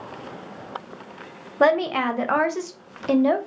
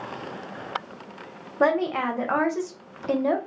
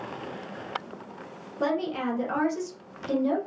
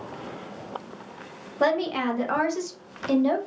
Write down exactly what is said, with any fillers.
Let me add that ours is in no